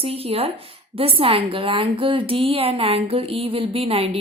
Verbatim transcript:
see here, this angle, angle D and angle E will be ninety